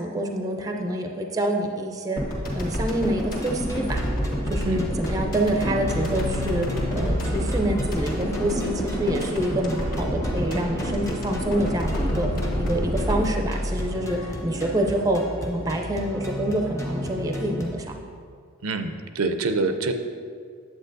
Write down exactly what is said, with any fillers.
过程中，他可能也会教你一些嗯相应的一个呼吸法，就是怎么样跟着他的节奏去呃去训练自己的一个呼吸，其实也是一个蛮好的可以让你身体放松的这样的一个一个一个方式吧。其实就是你学会之后，可能白天如果说工作很忙的时候，也可以用得上。嗯，对，这个这个。